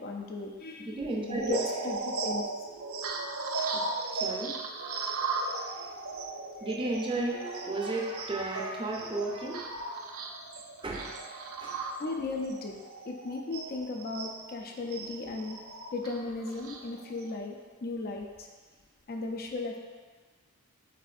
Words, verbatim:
Want to? Did you enjoy the experience? Sorry. Did you enjoy? Was it uh, thought provoking? I really did. It made me think about casuality and determinism in a few light, new lights, and the visual